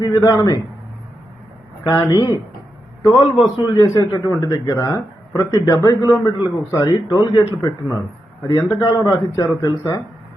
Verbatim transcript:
విధానమే. కానీ టోల్ వసూలు చేసేటటువంటి దగ్గర ప్రతి డెబ్బై కిలోమీటర్లకు ఒకసారి టోల్ గేట్లు పెట్టున్నారు. అది ఎంతకాలం రాసిచ్చారో తెలుసా?